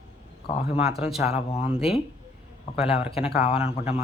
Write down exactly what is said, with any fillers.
Coffee మాత్రం చాలా బాగుంది. ఒకవేళ ఎవరికైనా కావాలనుకుంటే